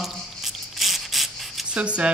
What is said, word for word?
So sad.